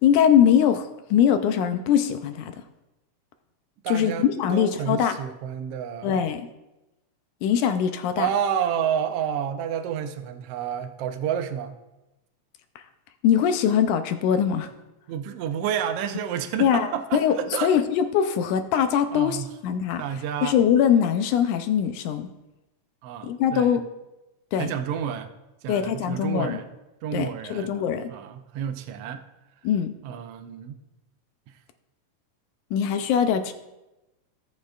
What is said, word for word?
应该没有没有多少人不喜欢他的，就是大家影响力都很喜超大。欢的。对，影响力超哦大。哦，大家都很喜欢他，搞直播的是吗？你会喜欢搞直播的吗？我不我不会啊，但是我觉得 对呀，所以所以这就不符合大家都喜啊，欢他，大就是无家论男生还是女生，应啊，对，该都还讲对。中文，对，他讲，讲是个中国人，中文，中国对，是个中国人人。啊，很有钱。嗯，嗯，你还需要点儿提